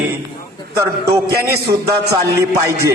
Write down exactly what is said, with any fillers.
तर डोक्याने सुद्धा चालली पाहिजे.